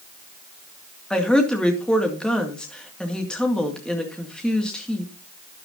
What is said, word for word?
I heard the report of guns, and he tumbled in a confused heap.